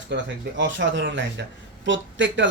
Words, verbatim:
করা থাকবে, অসাধারণ লেহেঙ্গা, প্রত্যেকটা